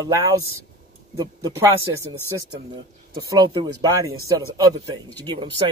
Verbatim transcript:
allows the, the process and the system to, to flow through his body instead of other things. You get what I'm saying?